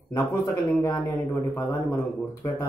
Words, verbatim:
నపుంసకలింగాన్ని అనేటువంటి పదాన్ని మనం గుర్తుపెట్టాలి.